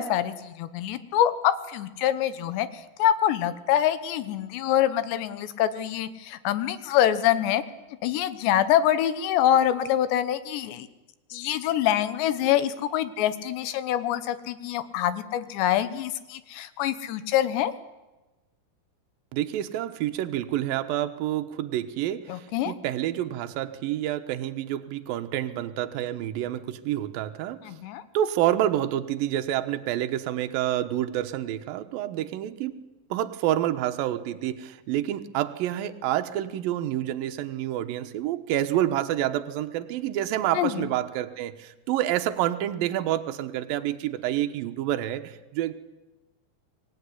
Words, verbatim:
सारी चीज़ों के लिए। तो अब फ्यूचर में जो है, क्या आपको लगता है कि ये हिंदी और मतलब इंग्लिश का जो ये अ, मिक्स वर्ज़न है, ये ज़्यादा बढ़ेगी और मतलब होता है ना कि ये जो लैंग्वेज है इसको कोई डेस्टिनेशन या बोल सकते हैं कि ये आगे तक जाएगी, इसकी कोई फ्यूचर है? देखिए, इसका फ्यूचर बिल्कुल है। आप आप खुद देखिए ओके। कि पहले जो भाषा थी या कहीं भी जो भी कंटेंट बनता था या मीडिया में कुछ भी होता था, हुँ, हुँ। तो फॉर्मल बहुत होती थी। जैसे आपने पहले के समय का दूरदर्शन देखा, तो आप देखेंगे कि बहुत फॉर्मल भाषा होती थी। लेकिन अब क्या है, आजकल की जो न्यू जनरेशन, न्यू ऑडियंस है, वो कैजुअल भाषा ज़्यादा पसंद करती है कि जैसे हम हाँ आपस में जी। बात करते हैं। तो ऐसा कंटेंट देखना बहुत पसंद करते हैं। आप एक चीज़ बताइए, एक यूट्यूबर है, जो एक